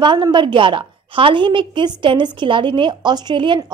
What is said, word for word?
सवाल नंबर ग्यारह, हाल ही में किस टेनिस खिलाड़ी ने ऑस्ट्रेलियन